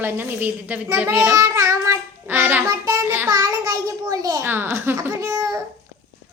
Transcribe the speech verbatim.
Nivedita Vidyapeetham